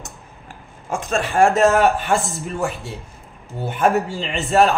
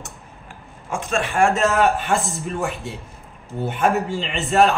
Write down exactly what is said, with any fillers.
اكثر حدا حاسس بالوحده وحابب الانعزال